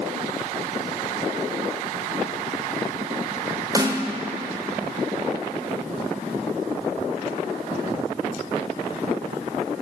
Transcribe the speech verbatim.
(no speech)